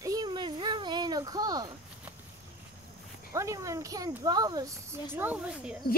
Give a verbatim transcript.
He was never in a car. Not even Ken drove us, drove us here.